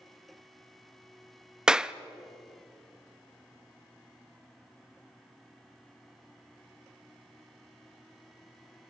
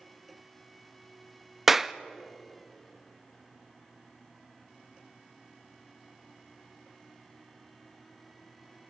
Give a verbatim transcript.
(no speech)